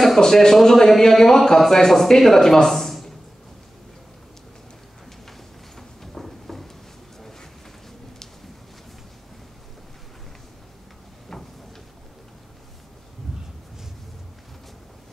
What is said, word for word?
として症状の読み上げは割愛させていただきます。